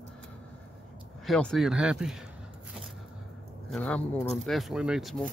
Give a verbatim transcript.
healthy and happy. And I'm gonna definitely need some more